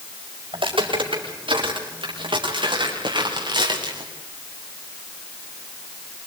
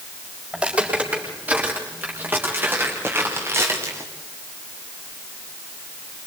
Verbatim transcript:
(no speech)